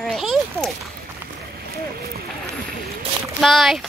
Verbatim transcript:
Right. Painful. Bye.